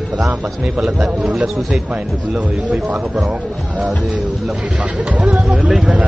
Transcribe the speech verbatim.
இப்போ தான் பசுமை பள்ளத்தாக்கு உள்ள சூசைட் பாயிண்ட்டுக்குள்ளே போய் போய் பார்க்க போகிறோம். அதாவது உள்ளே போய் பார்க்க போகிறோம்.